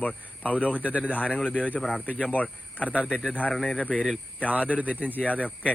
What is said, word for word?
പൗരോഹിത്യത്തിന്റെ ദാനങ്ങൾ ഉപയോഗിച്ച് പ്രാർത്ഥിക്കുമ്പോൾ കർത്താവ് തെറ്റിദ്ധാരണയുടെ പേരിൽ യാതൊരു തെറ്റും ചെയ്യാതെ ഒക്കെ